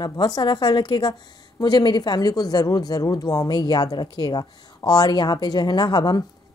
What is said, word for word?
बहुत सारा ख्याल रखिएगा। मुझे मेरी फैमिली को ज़रूर ज़रूर दुआओं में याद रखिएगा। और यहाँ पे जो है ना अब हम